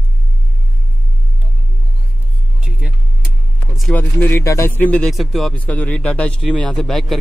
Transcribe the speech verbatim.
ठीक है। और उसके बाद इसमें रीड डाटा स्ट्रीम भी देख सकते हो आप। इसका जो रीड डाटा स्ट्रीम है यहाँ से बैक कर